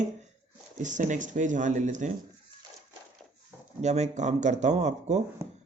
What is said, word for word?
इससे next page यहाँ ले लेते हैं, या मैं एक काम करता हूँ, आपको